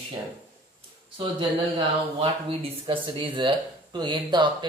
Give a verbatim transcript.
So general uh, what we discussed is uh, to get the octet